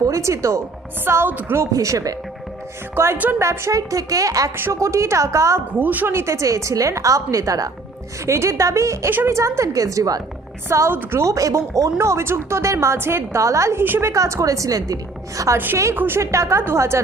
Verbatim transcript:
পরিচিত south group হিসেবে। কয়েকজন ব্যবসায়ীর থেকে একশো কোটি টাকা ঘুষও নিতে চেয়েছিলেন আপ নেতারা। এটির দাবি এসবই জানতেন কেজরিওয়াল। সাউথ গ্রুপ এবং অন্য অভিযুক্তদের মাঝে দালাল হিসেবে কাজ করেছিলেন তিনি, আর সেই ঘুষের টাকা দু হাজার